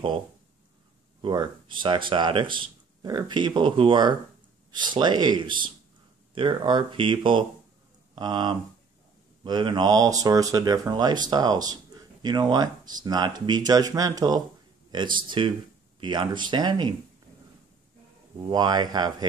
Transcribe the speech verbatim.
people who are sex addicts. There are people who are slaves. There are people um, living all sorts of different lifestyles. You know what? It's not to be judgmental. It's to be understanding. Why have hate?